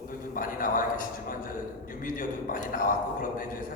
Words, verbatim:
오늘도 많이 나와 계시지만 이제 뉴미디어도 많이 나왔고, 그런데 이제